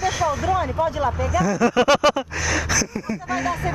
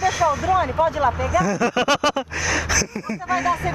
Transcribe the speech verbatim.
Deixar o drone, pode ir lá pegar? Você vai dar